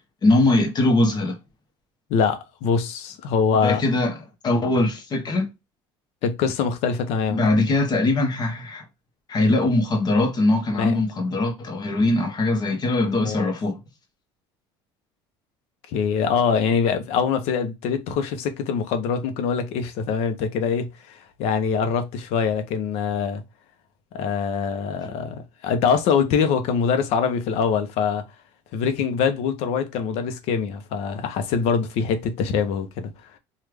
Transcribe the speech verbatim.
ان هم يقتلوا جوزها ده. لا بص ده هو كده اول فكرة. القصة مختلفة تماما. بعد كده تقريبا ح- ح- هيلاقوا مخدرات، ان هو كان عنده ما مخدرات او هيروين او حاجة زي كده، ويبدأوا ماشي. يصرفوها. اوكي اه يعني بقى اول ما ابتديت ابتديت تخش في سكة المخدرات ممكن اقول لك ايش تمام انت كده ايه، يعني قربت شوية لكن آه آه انت اصلا قلت لي هو كان مدرس عربي في الاول، ف في بريكنج باد والتر وايت كان مدرس كيمياء، فحسيت برضو في حتة تشابه وكده.